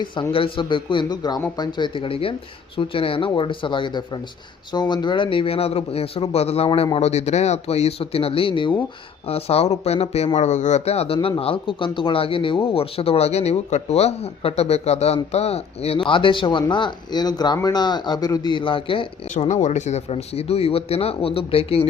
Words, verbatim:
ಸಂಗ್ರಹಿಸಬೇಕು ಎಂದು ಗ್ರಾಮ ಪಂಚಾಯಿತಿಗಳಿಗೆ ಸೂಚನೆಯನ್ನು ಹೊರಡಿಸಲಾಗಿದೆ ಫ್ರೆಂಡ್ಸ್. ಸೊ ಒಂದು ವೇಳೆ ನೀವೇನಾದರೂ ಹೆಸರು ಬದಲಾವಣೆ ಮಾಡೋದಿದ್ದರೆ ಅಥವಾ ಈ ಸುತ್ತಿನಲ್ಲಿ ನೀವು ಸಾವಿರ ರೂಪಾಯಿನ ಪೇ ಮಾಡಬೇಕಾಗತ್ತೆ. ಅದನ್ನು ನಾಲ್ಕು ಕಂತುಗಳಾಗಿ ನೀವು ವರ್ಷದ ಒಳಗೆ ನೀವು ಕಟ್ಟುವ ಕಟ್ಟಬೇಕಾದಂಥ ಏನು ಆದೇಶವನ್ನು ಏನು ಗ್ರಾಮೀಣ ಅಭಿವೃದ್ಧಿ ಇಲಾಖೆ ಹೊರಡಿಸಿದೆ ಫ್ರೆಂಡ್ಸ್. ಇದು ಇವತ್ತಿನ ಒಂದು ಬ್ರೇಕಿಂಗ್